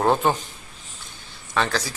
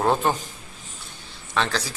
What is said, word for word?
roto, anche así